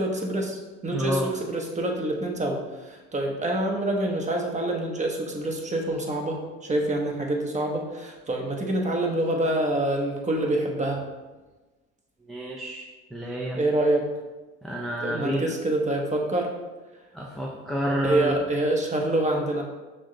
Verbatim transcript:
اكسبريس، نوت جي اس اه واكسبريس دولت الاتنين سوا. طيب انا يا عم راجل مش عايز اتعلم نوت جي اس واكسبريس وشايفهم صعبة، شايف يعني الحاجات دي صعبة. طيب ما تيجي نتعلم لغة بقى الكل بيحبها. ماشي اللي هي. ايه رأيك؟ انا ما بيت. تجس كده، طيب فكر. افكر. هي هي اشهر لغة عندنا.